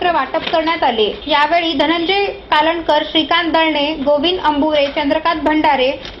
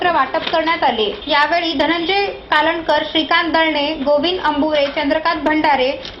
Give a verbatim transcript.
वाटप करण्यात आले। यावेळी धनंजय कालणकर, श्रीकांत दळणे, गोविंद अंबुरे, चंद्रकांत भंडारे,